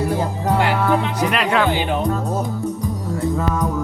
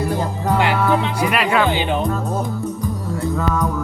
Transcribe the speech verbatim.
แปดสินั่นครับ